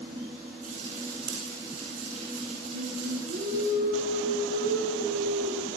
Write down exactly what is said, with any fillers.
(no speech)